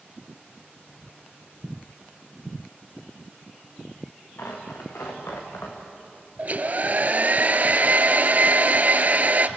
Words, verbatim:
(no speech)